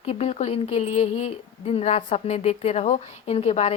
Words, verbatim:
कि बिल्कुल इनके लिए ही दिन रात सपने देखते रहो, इनके बारे